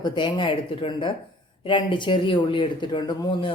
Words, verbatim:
cup തേങ്ങ എടുത്തിട്ടുണ്ട്, രണ്ട് ചെറിയ ഉള്ളി എടുത്തിട്ടുണ്ട്, മൂന്ന്